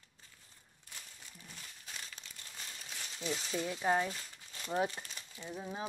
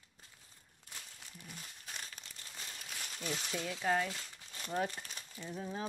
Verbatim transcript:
You see it, guys? Look, there's another